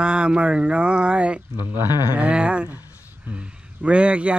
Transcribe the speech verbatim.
À, mừng thôi. Mừng quá. Việc